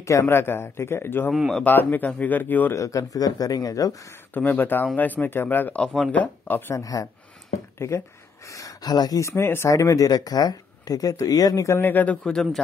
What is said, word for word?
Camera का है, ठीक है, जो हम बाद में कॉन्फ़िगर की ओर कॉन्फ़िगर करेंगे जब, तो मैं बताऊंगा इसमें कैमरा ऑफ ऑन का ऑप्शन है, ठीक है। हालांकि इसमें साइड में दे रखा है, ठीक है। तो एयर निकलने का तो खुद हम